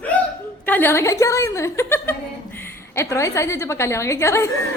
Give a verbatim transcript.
കല്യാണം കഴിക്കാറായിന്ന് എത്ര വയസ്സായി ചോദിച്ചപ്പോ കല്യാണം കഴിക്കാറായി.